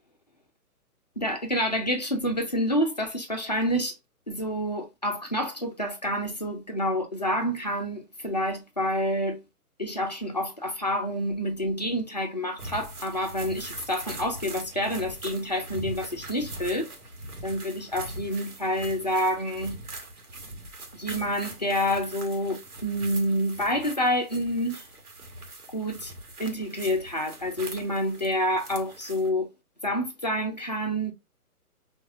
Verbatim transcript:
Da, genau, da geht schon so ein bisschen los, dass ich wahrscheinlich so auf Knopfdruck das gar nicht so genau sagen kann. Vielleicht, weil ich auch schon oft Erfahrungen mit dem Gegenteil gemacht habe. Aber wenn ich jetzt davon ausgehe, was wäre denn das Gegenteil von dem, was ich nicht will, dann würde ich auf jeden Fall sagen, jemand, der so mh, beide Seiten gut integriert hat. Also jemand, der auch so sanft sein kann,